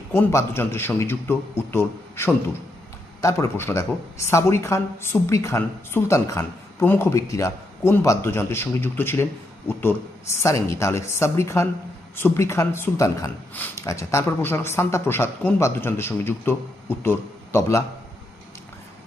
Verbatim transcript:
কোন বাদ্যযন্ত্রের সঙ্গে যুক্ত? উত্তর সন্তুর। তারপরে প্রশ্ন দেখো, সাবরি খান, সুব্রি খান, সুলতান খান প্রমুখ ব্যক্তিরা কোন বাদ্যযন্ত্রের সঙ্গে যুক্ত ছিলেন? উত্তর সারেঙ্গি। তাহলে সাবরি খান, সুব্রি খান, সুলতান খান। আচ্ছা, তারপর প্রশ্ন, শান্তা প্রসাদ কোন বাদ্যযন্ত্রের সঙ্গে যুক্ত? উত্তর তবলা।